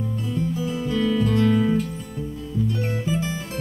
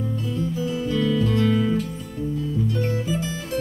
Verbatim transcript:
(no speech)